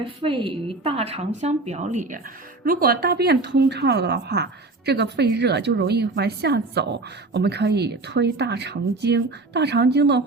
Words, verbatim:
肺与大肠相表里，如果大便通畅了的话，这个肺热就容易往下走，我们可以推大肠经。大肠经的